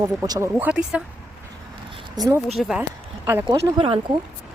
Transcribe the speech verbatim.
Знову почало рухатися, знову живе, але кожного ранку